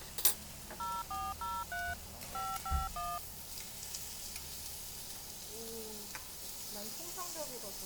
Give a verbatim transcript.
난 통상적이거든.